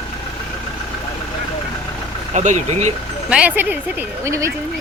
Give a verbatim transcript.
આ બાજુ ઢીંગલી માયા સેટી સેટી ઓની વઈ જઈ